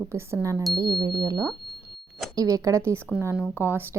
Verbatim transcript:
చూపిస్తున్నానండి ఈ వీడియోలో. ఇవి ఎక్కడ తీసుకున్నాను, కాస్ట్